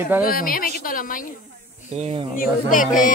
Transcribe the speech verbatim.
Yo de mí me quito la maña. Sí, no,